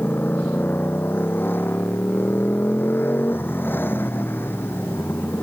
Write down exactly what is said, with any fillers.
(no speech)